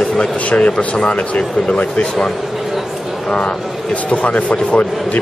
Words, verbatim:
If you'd like to share your personality, it could be like this one. Uh, it's two hundred forty-four D